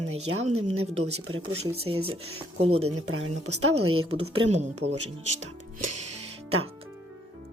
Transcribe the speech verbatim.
Неявним невдовзі. Перепрошую, це я колоди неправильно поставила, я їх буду в прямому положенні читати. Так.